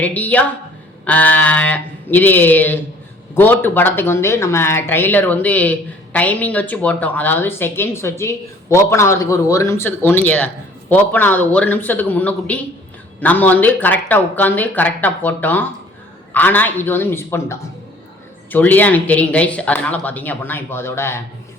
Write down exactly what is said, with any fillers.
ரெடியா இது கோட்டு படத்துக்கு வந்து நம்ம ட்ரெய்லர் வந்து டைமிங் வச்சு போட்டோம். அதாவது செகண்ட்ஸ் வச்சு ஓப்பன் ஆகிறதுக்கு ஒரு ஒரு நிமிஷத்துக்கு ஒன்றும் செய்ய ஓப்பன் ஆகுது ஒரு நிமிஷத்துக்கு முன்னக்கூட்டி நம்ம வந்து கரெக்டாக உட்காந்து கரெக்டாக போட்டோம். ஆனால் இது வந்து மிஸ் பண்ணிட்டோம் சொல்லி தான் எனக்கு தெரியும் கைஸ். அதனால் பார்த்தீங்க அப்படின்னா இப்போ அதோட